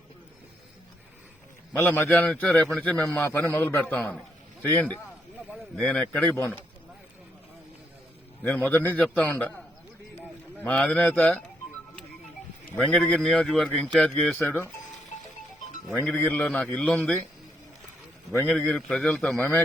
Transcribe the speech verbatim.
మళ్ళీ మధ్యాహ్నం నుంచి రేపటి నుంచి మేము మా పని మొదలు పెడతామని చెయ్యండి. నేను ఎక్కడికి పోను. నేను మొదటి నుంచి చెప్తా ఉండా, మా అధినేత వెంకటగిరి నియోజకవర్గ ఇన్ఛార్జిగా చేశాడు. వెంకటగిరిలో నాకు ఇల్లు ఉంది. వెంకటగిరి ప్రజలతో మేమే